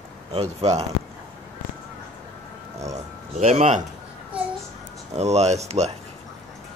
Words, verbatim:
وتفاهم. الله غيمان الله يصلحك.